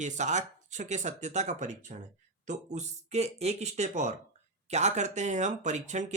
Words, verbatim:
कि साक्ष्य के सत्यता का परीक्षण है, तो उसके एक स्टेप और क्या करते हैं हम, परीक्षण के